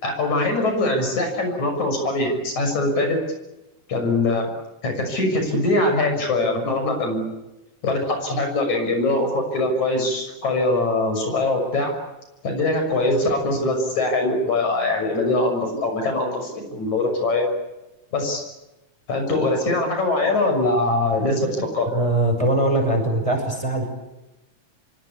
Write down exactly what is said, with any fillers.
ومع ان برضه يعني الساحل انا رحت مع اصحابي السنه اللي فاتت، كان كانت في كانت في الدنيا على الهادي شويه. احنا رحنا كان كان حد صاحبنا كان جايب لنا اوفر كده كويس، قريه صغيره وبتاع، فالدنيا كانت كويسه في نفس الوقت الساحل يعني مدينه انضف او مكان انضف من المغرب شويه. بس فانتوا راسين على حاجه معينه ولا لسه بتفكروا؟ آه طب انا اقول لك، انت كنت قاعد في الساحل؟